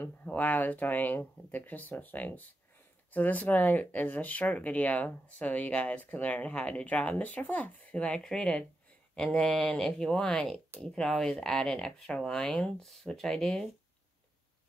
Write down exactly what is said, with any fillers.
while I was doing the Christmas things. So this is, gonna, is a short video, so you guys can learn how to draw Mister Fluff, who I created. And then, if you want, you could always add in extra lines, which I do.